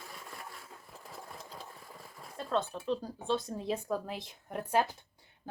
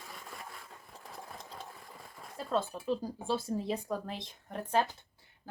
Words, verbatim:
Все просто. Тут зовсім не є складний рецепт.